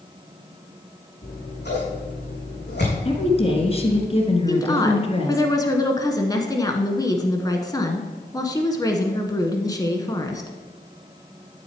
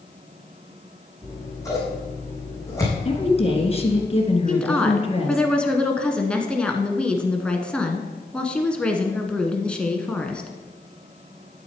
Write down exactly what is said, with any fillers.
Every day she had given her a Seemed different odd, for dress. there was her little cousin nesting out in the weeds in the bright sun, while she was raising her brood in the shady forest.